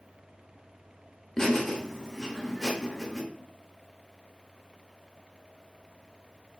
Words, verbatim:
(no speech)